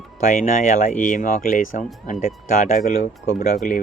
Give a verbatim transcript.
పైన ఎలా ఏ ఆకులు వేసాం అంటే తాటాకులు కొబ్బరాకులు